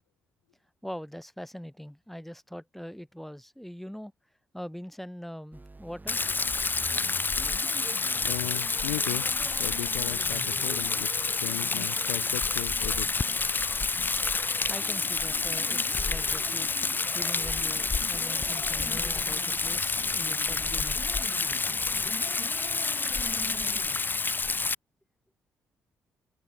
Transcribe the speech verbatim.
Wow, that's fascinating. I just thought uh, it was, you know, uh, beans and um, water. Uh, me too. So before I started coding, it changed my perspective a bit. I can see that uh, it's like the fe- feeling when you uh, learn something new about a place you thought you knew.